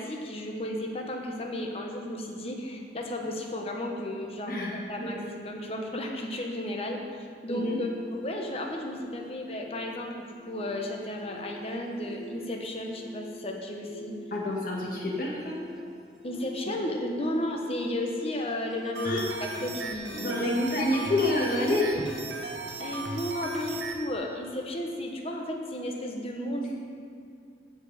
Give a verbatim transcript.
je ne connaissais pas tant que ça, mais un jour je me suis dit, là c'est pas possible, il faut vraiment que j'arrive à faire un maximum, tu vois, pour la culture générale. Donc, Mhm. euh, ouais, je, en fait, je me suis tapé, ben, par exemple, du coup, euh, Shutter Island, euh, Inception, je sais pas si ça te dit aussi. Attends, c'est un truc qui fait peur, ça? Inception? Euh, non, non, c'est, il y a aussi euh, Leonardo DiCaprio Dans qui. les montagnes et tout, là, dans la mer? Eh, non, non, pas du tout. euh, Inception, c'est, tu vois, en fait, c'est une espèce de monde